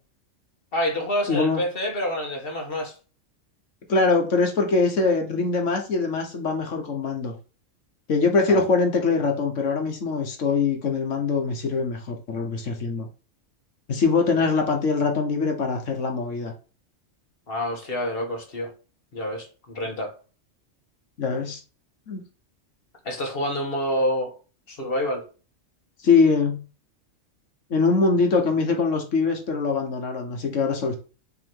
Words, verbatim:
Ah, y tú juegas en el P C, pero con el de C más más. Claro, pero es porque ese rinde más y además va mejor con mando. Que yo prefiero Ah. jugar en tecla y ratón, pero ahora mismo estoy con el mando, me sirve mejor para lo que estoy haciendo. Así puedo tener la pantalla y el ratón libre para hacer la movida. Ah, hostia, de locos, tío. Ya ves, renta. Ya ves. ¿Estás jugando en modo survival? Sí, en un mundito que me hice con los pibes, pero lo abandonaron, así que ahora solo